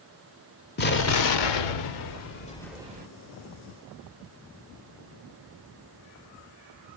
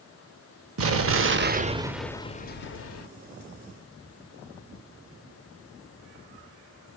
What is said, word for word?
(no speech)